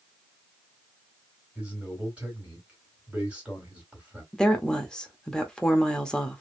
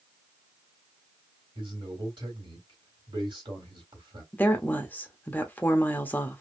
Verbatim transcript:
His noble technique, based on his profound... There it was, about four miles off.